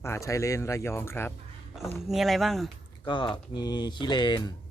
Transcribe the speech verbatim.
ป่าชายเลนระยองครับมีอะไรบ้างก็มีขี้เลน